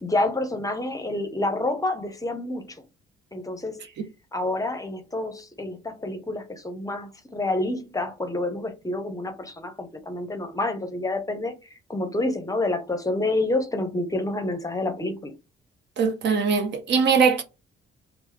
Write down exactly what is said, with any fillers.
ya el personaje, el, la ropa decía mucho. Entonces, ahora en, estos, en estas películas que son más realistas, pues lo vemos vestido como una persona completamente normal. Entonces ya depende, como tú dices, ¿no? De la actuación de ellos, transmitirnos el mensaje de la película. Totalmente. Y mira,